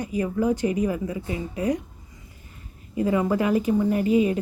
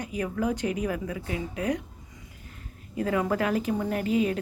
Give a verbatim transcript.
எவ்வளோ செடி வந்திருக்குன்ட்டு. இது ரொம்ப நாளைக்கு முன்னாடியே எடுத்து